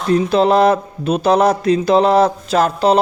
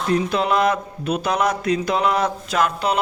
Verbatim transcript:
তিনতলা, দোতলা, তিনতলা, চারতলা।